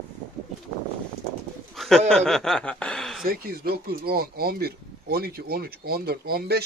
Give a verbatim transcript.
Say abi. sekiz, dokuz, on, on bir, on iki, on üç, on dört, on beş